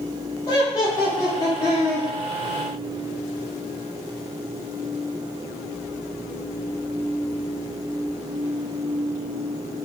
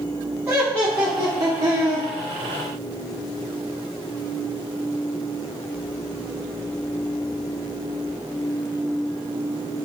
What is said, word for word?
(no speech)